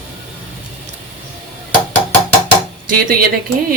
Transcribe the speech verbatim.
जी तो ये देखिए